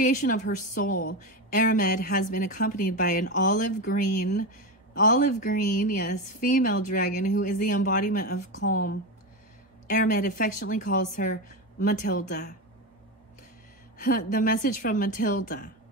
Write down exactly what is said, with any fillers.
creation of her soul, Aramid has been accompanied by an olive green, olive green, yes, female dragon who is the embodiment of calm. Aramid affectionately calls her Matilda. The message from Matilda.